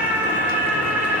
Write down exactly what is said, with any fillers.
(no speech)